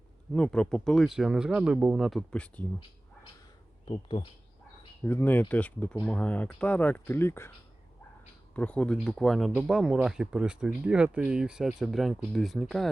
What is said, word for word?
Ну, про попелицю я не згадую, бо вона тут постійно. Тобто від неї теж допомагає Актара, Актелік. Проходить буквально доба, мурахи перестають бігати і вся ця дрянь кудись зникає.